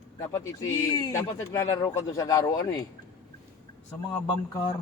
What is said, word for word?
Dapat ito, dapat naglalaro ka doon sa laruan eh. Sa mga bump car.